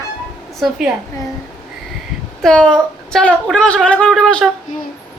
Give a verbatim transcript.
Sophia তো চলো উঠে বসো, ভালো করে উঠে বসো।